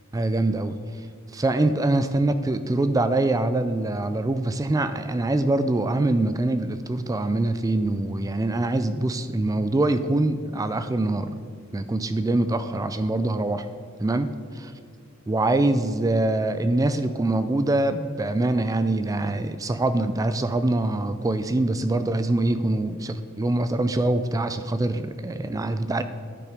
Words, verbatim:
حاجة جامدة أوي. فأنت أنا هاستناك ت- ترد عليا على ال... على الروف، بس احنا أنا عايز برضو أعمل مكان التورتة، أعملها فين؟ ويعني أنا عايز، بص، الموضوع يكون على آخر النهار، ما يكونش بالليل متأخر عشان برضو هروح. تمام. وعايز آه، الناس اللي تكون موجودة بأمانة، يعني لا- صحابنا، انت عارف صحابنا كويسين، بس برضه عايزهم ايه، يكونوا شكلهم محترم شوية وبتاع، عشان خاطر آه، انا عارف انت عارف